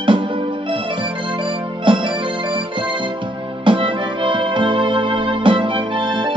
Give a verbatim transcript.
(no speech)